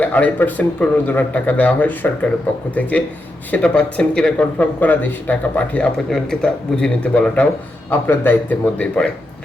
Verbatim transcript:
আড়াই পার্সেন্ট প্রণোদনার টাকা দেওয়া হয় সরকারের পক্ষ থেকে। সেটা পাচ্ছেন কিনা কনফার্ম করা, দেশে টাকা পাঠিয়ে আপনজনকে তা বুঝে নিতে বলাটাও আপনার দায়িত্বের মধ্যেই পড়ে।